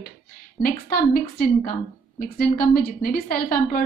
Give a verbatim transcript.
Next था mixed income. Mixed income में जितने भी सेल्फ एम्प्लॉयड